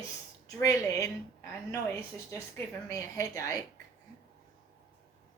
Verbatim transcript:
This drilling and noise has just given me a headache.